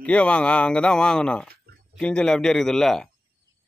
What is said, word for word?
கீழே வாங்க, அங்கே தான் வாங்கணும். கிழிஞ்சல் அப்படியே இருக்குதுல்ல.